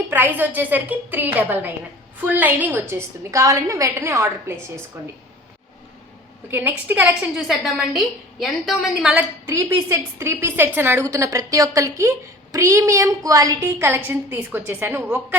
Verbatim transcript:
Price వచ్చేసరికి three double nine full lining వచ్చేస్తుంది. కావాలంటే వెంటనే ఆర్డర్ ప్లేస్ చేసుకోండి. ఓకే, నెక్స్ట్ కలెక్షన్ చూసేద్దామండి. ఎంతో మంది మళ్ళీ three piece sets three piece sets అని అడుగుతున్న ప్రతి ఒక్కరికి ప్రీమియం క్వాలిటీ కలెక్షన్ తీసుకొచ్చేసాను. ఒక్క